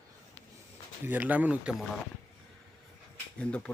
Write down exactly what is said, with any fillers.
இது எல்லாமே நூற்றி ஐம்பது ரூபா தான். எந்த பொருள்